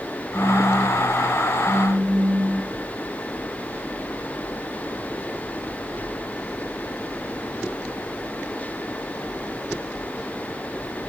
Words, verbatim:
(no speech)